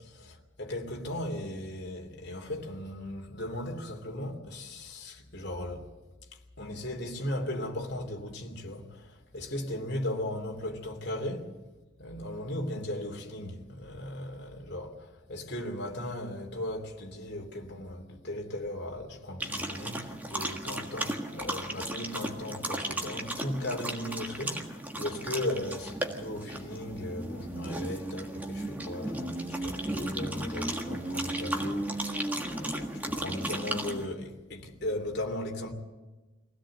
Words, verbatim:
il y a quelques temps et, et en fait on se demandait tout simplement, genre on essayait d'estimer un peu l'importance des routines, tu vois. Est-ce que c'était mieux d'avoir un emploi du temps carré euh, dans la journée ou bien d'y aller au feeling? Euh, genre, est-ce que le matin, euh, toi, tu te dis, ok, bon, de telle et telle heure, à- je prends petit déjeuner, et tant de temps, euh, je m'habille, tant de temps, tant de temps, tout carré minimum je fais? Ou est-ce que euh, c'est plutôt au feeling, euh, bon, je me réveille, tac, et je fais quoi? Je fais un petit peu, je prends un petit café, je prends notamment, le- et- et- euh, notamment l'exemple